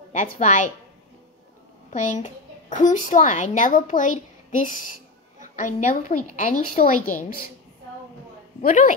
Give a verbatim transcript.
Let's fight. Playing Clue Story. I never played this. I never played any story games. What do I?